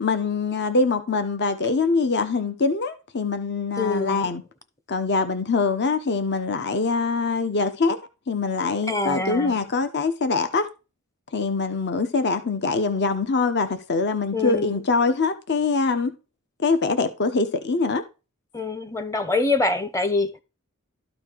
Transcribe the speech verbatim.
Mình, à, đi một mình và, kiểu, giống như giờ hành chính á, thì mình, à, Ừm. làm, còn giờ bình thường á thì mình lại, a giờ khác thì mình lại coi chủ À. nhà có cái xe đạp á, thì mình mượn xe đạp mình chạy vòng vòng thôi và thật sự là mình chưa Ừm. enjoy hết cái, a, cái vẻ đẹp của Thụy Sĩ nữa. Ừm, mình đồng ý với bạn, tại vì